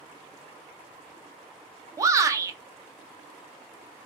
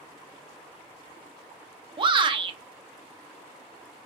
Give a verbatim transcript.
Why?